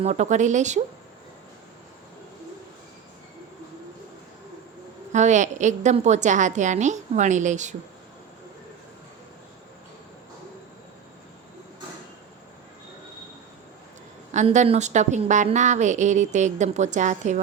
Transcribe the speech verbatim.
મોટો કરી લઈશું. હવે એકદમ પોચા હાથે આને વણી લઈશું. અંદરનું સ્ટફિંગ બહાર ના આવે એ રીતે એકદમ પોચા હાથે